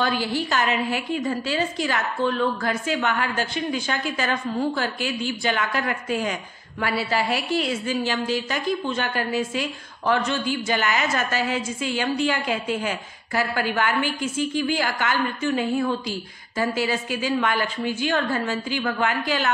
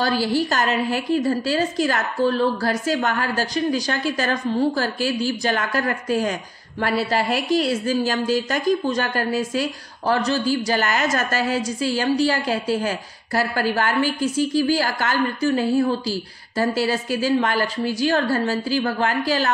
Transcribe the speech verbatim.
और यही कारण है कि धनतेरस की रात को लोग घर से बाहर दक्षिण दिशा की तरफ मुंह करके दीप जलाकर रखते हैं। मान्यता है कि इस दिन यम देवता की पूजा करने से और जो दीप जलाया जाता है जिसे यम दिया कहते हैं, घर परिवार में किसी की भी अकाल मृत्यु नहीं होती। धनतेरस के दिन माँ लक्ष्मी जी और धनवंतरी भगवान के अलावा